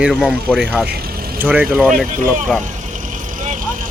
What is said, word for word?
নির্মম পরিহাস, ঝরে গেল অনেকগুলো প্রাণ।